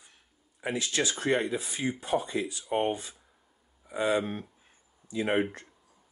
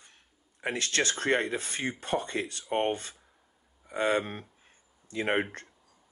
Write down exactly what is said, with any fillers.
and it's just created a few pockets of um, you know,